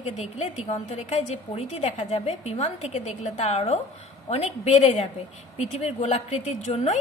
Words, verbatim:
থেকে দেখলে দিগন্ত রেখায় যে পরিধি দেখা যাবে বিমান থেকে দেখলে তা আরও অনেক বেড়ে যাবে। পৃথিবীর গোলাকৃতির জন্যই